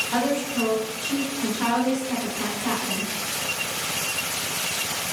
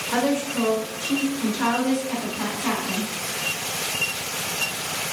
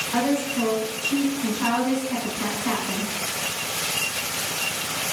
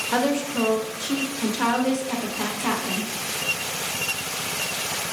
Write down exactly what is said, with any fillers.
Others told Chief Conchales Epitaph